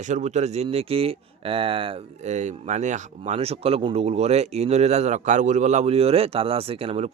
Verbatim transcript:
দেশের ভিতরে যিন নাকি মানে মানুষ সকলে গণ্ডগোল করে ইনরে রক্ষার করিবলা বলি ওরে তারা আছে কেন বলে